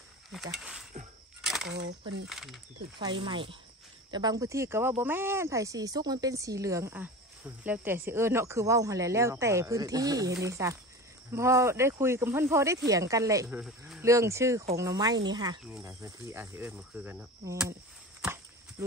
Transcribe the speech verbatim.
นี่จ้ะโอ้เพิ่นถึกไฟใหม่แต่บางพื้นที่ก็ว่าบ่แม่นไผ่สีสุกมันเป็นสีเหลืองอ่ะแล้วแต่สิเอิ้นเนาะคือเว้าหั่นแหละแล้วแต่พื้นที่นี่จ้ะพอได้คุยกับเพิ่นพอได้เถียงกันแหละเรื่องชื่อของหน่อไม้นี่ค่ะนี่หลายพื้นที่อาจจะเอิ้นบ่คือกันเนาะ